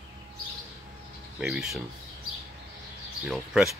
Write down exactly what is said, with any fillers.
maybe some, you know, pressed